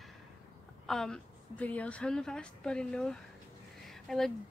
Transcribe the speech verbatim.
um videos from the past, but I know I look